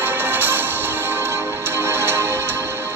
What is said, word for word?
(no speech)